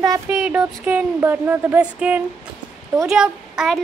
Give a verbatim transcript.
happy dope skin, but not the best skin. Told you I'd